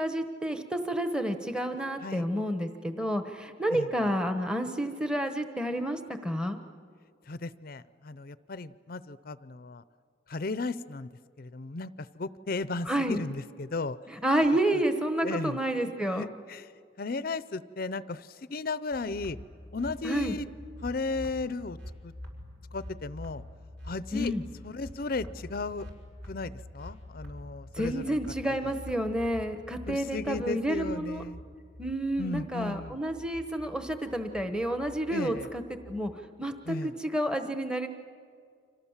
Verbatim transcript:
味って人それぞれ違うなっはい。て思うんですけど、何ええ。かあの安心する味ってありましたか？そうですね。あのやっぱりまず浮かぶのは、カレーライスなんですけれども、なんかすごく定番すはい。ぎるんですけど、あ、いえいえ、そんなええ。ことないですよ。カレーライスってなんか不思議なぐらい、同はい。じカレールーをつく使ってても、味うん。それぞれ違うくないですか？あの、それぞれの全然家庭で。違いますよね。家不思庭で多分入れ議でするものうよね。ーん、なんうんうか同ん。じそのおっしゃってたみたいに、同じルーを使ええ。ってても、全くええ。違う味になり